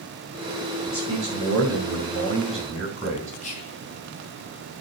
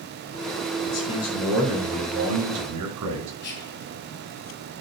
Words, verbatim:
This means more than we anoint your praise.